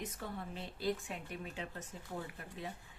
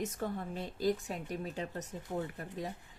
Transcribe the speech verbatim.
इसको हमने एक सेंटीमीटर पर से फोल्ड कर दिया।